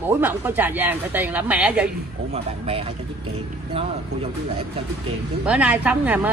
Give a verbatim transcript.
Buổi mà không có trà vàng cho tiền là mẹ vậy. Ủa mà bạn bè hay cho tiết kiệm, nó là cô dâu chú rể sao tiết kiệm chứ. Bữa nay sống ngày mới